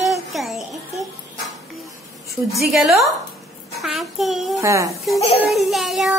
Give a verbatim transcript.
সূর্যি গেল হ্যাঁ